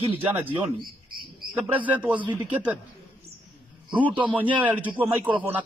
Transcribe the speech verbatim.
Lakini jana jioni the president was vindicated. Ruto mwenyewe alichukua microphone